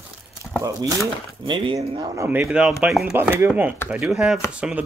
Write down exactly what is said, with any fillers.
But we, maybe, I don't know, maybe that'll bite me in the butt, maybe it won't. But I do have some of the